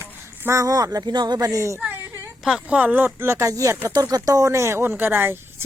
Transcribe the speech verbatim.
มาฮอดแล้วพี่น้องเอ้ยบัดนี้พักผ่อนรถแล้วก็เหยียดกระต้นกระโตแน่อ้นก็ได้